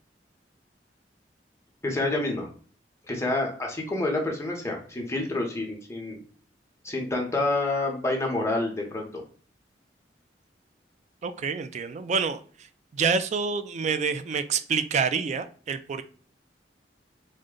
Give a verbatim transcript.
Que sea ella misma. Que sea así como es la persona, sea, sin filtros, sin, sin, sin tanta vaina moral de pronto. Ok, entiendo. Bueno, ya eso me, de- me explicaría el por